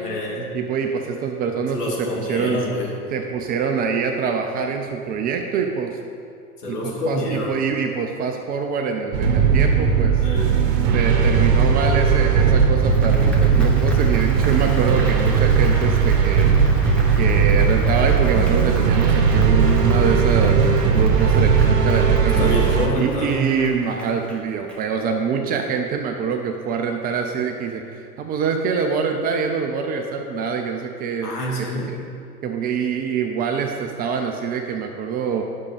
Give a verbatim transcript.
Eh, tipo, y pues estas personas pues, se pusieron, se pusieron ahí a trabajar en su proyecto y pues, se y, los pues fast, y, y, y pues fast forward en el, en el tiempo, pues eh. terminó mal ese, esa cosa para los grupos. Y yo me acuerdo que mucha gente este, que, que rentaba y porque nosotros le teníamos aquí una de esas grupos de y, y ajá, el videojuego, o sea, mucha gente me acuerdo que fue a rentar así de que dice, ah, pues sabes que les voy a rentar y ya no les voy a regresar nada y que no sé qué, ah, que, que, que porque igual este, estaban así de que me acuerdo